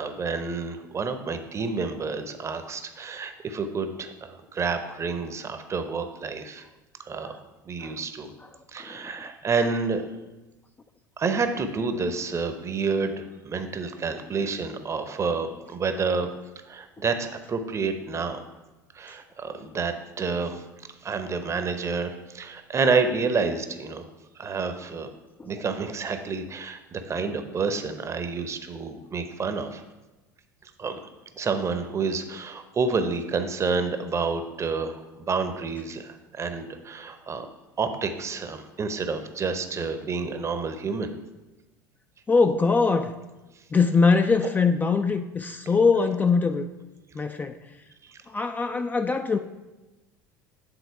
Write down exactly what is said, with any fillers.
when one of my team members asked if we could uh, grab rings after work life. Uh, we used to. And I had to do this uh, weird mental calculation of uh, whether that's appropriate now uh, that uh, I'm the manager. And I realized, you know, I have uh, become exactly the kind of person I used to make fun of. Um, Someone who is overly concerned about uh, boundaries and uh, optics um, instead of just uh, being a normal human. Oh God, this manager friend boundary is so uncomfortable, my friend. I, I, I, that